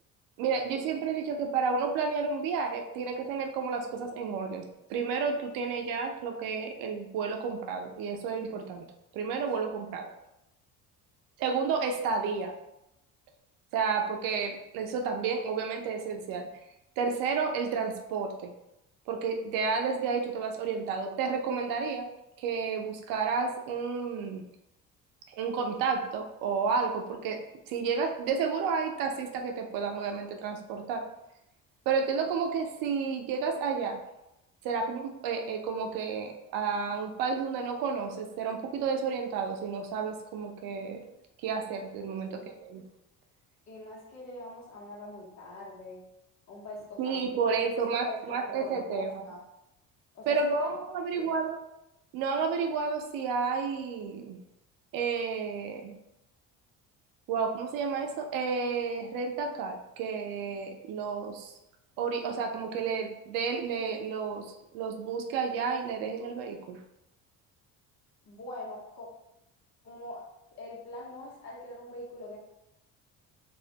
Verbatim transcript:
Mira, yo siempre he dicho que para uno planear un viaje, tiene que tener como las cosas en orden. Primero, tú tienes ya lo que es el vuelo comprado, y eso es importante. Primero, vuelo comprado. Segundo, estadía. O sea, porque eso también obviamente es esencial. Tercero, el transporte, porque ya desde ahí tú te vas orientado. Te recomendaría que buscaras un, un contacto o algo, porque si llegas, de seguro hay taxistas que te puedan obviamente transportar, pero entiendo como que si llegas allá, será como, eh, eh, como que a un país donde no conoces, será un poquito desorientado si no sabes como que qué hacer en el momento que... Y más que llegamos a una hora muy tarde, a un país Sí, totalmente por eso, más, más ese desconocido. tema. Ajá. O sea, Pero sí, ¿cómo han averiguado? No han averiguado si hay, eh, wow, ¿cómo se llama eso? Eh, Rentacar, que los, ori- o sea, como que le den, le- los, los busque allá y le dejen el vehículo. bueno, co- como el plan no es alquilar un vehículo